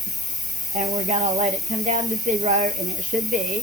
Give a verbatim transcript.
And we're going to let it come down to zero, and it should be.